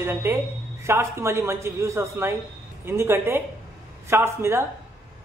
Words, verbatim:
లేదంటే షార్ట్స్ కి మళ్ళీ మంచి వ్యూస్ వస్తున్నాయి. ఎందుకంటే షార్ట్స్ మీద